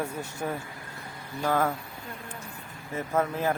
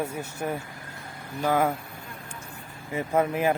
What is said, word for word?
Teraz jeszcze na Palmy Yard